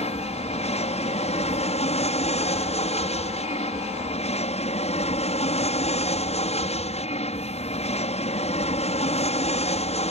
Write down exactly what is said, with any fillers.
(no speech)